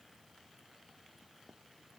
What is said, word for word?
(no speech)